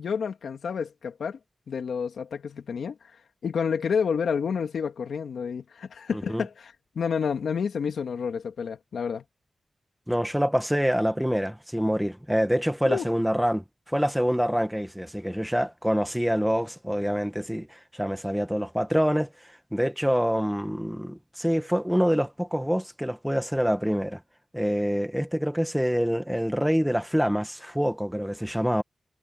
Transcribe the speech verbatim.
yo no alcanzaba a escapar de los ataques que tenía. Y cuando le quería devolver alguno, él se iba corriendo y... Ujú. No, no, no, a mí se me hizo un horror esa pelea, la verdad. No, yo la pasé a la primera, sin morir. Eh, de hecho, fue la Uh, segunda run. Fue la segunda run que hice, así que yo ya conocía el box, obviamente sí, ya me sabía todos los patrones. De hecho, mm, sí, fue uno de los pocos boss que los pude hacer a la primera. Eh, este creo que es el, el rey de las flamas, Fuoco creo que se llamaba.